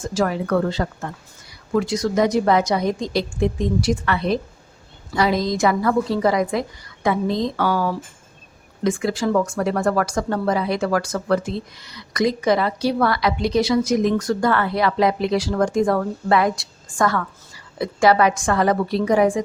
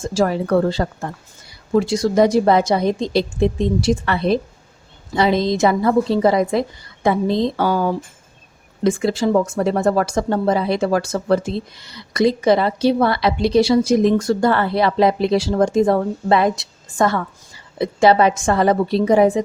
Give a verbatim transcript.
Join करू शकता. पुढचीसुद्धा जी batch आहे ती एक ते तीनचीच आहे आणि ज्यांना बुकिंग करायचं आहे त्यांनी डिस्क्रिप्शन बॉक्समध्ये माझा व्हॉट्सअप नंबर आहे, त्या व्हॉट्सअपवरती क्लिक करा किंवा ॲप्लिकेशनची लिंकसुद्धा आहे. आपल्या ॲप्लिकेशनवरती जाऊन बॅच सहा त्या बॅच सहाला बुकिंग करायचं